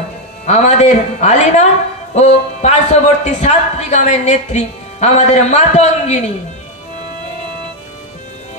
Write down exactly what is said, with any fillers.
আমাদের আলিনা ও পার্শ্ববর্তী সাতটি গ্রামের নেত্রী আমাদের মাতঙ্গিনী।